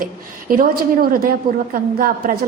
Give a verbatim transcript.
ఈరోజు మీరు హృదయపూర్వకంగా ప్రజల